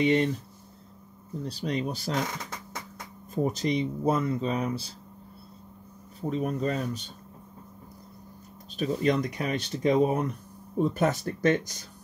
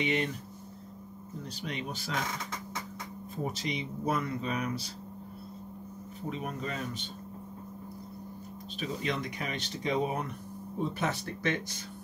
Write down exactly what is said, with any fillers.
in. Goodness me, what's that? forty-one grams. forty-one grams. Still got the undercarriage to go on. All the plastic bits.